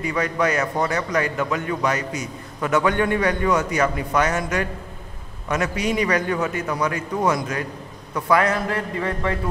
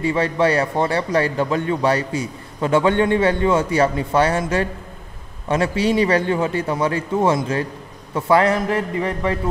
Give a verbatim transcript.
Divide by F or applied W by પી. તો ડબલ્યુની value હતી આપણી ફાઇવ હંડ્રેડ અને પીની વેલ્યુ હતી તમારી ટુ હંડ્રેડ. તો five hundred divide by two